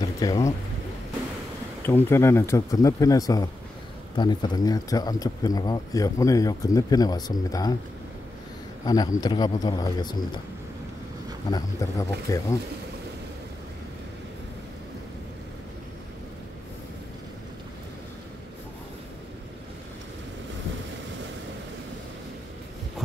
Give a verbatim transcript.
할게요. 조금 전에는 저 건너편에서 다녔거든요. 저 안쪽편으로 이번에 요 건너편에 왔습니다. 안에 한번 들어가 보도록 하겠습니다. 안에 한번 들어가 볼게요.